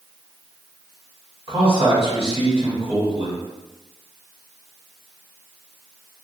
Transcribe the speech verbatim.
Cossacks received him coldly.